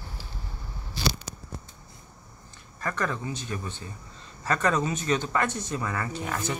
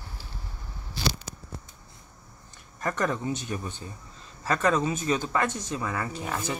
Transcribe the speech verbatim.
발가락 움직여 보세요. 발가락 움직여도 빠지지만 않게. 네, 아셨죠?